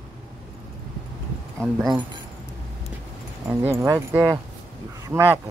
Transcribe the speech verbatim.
And then, and then right there, you smack it.